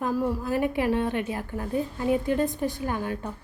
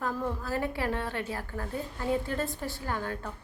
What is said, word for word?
പമ്മും അങ്ങനെയൊക്കെയാണ് റെഡിയാക്കുന്നത്. അനിയത്തിയുടെ സ്പെഷ്യലാണ് കേട്ടോ.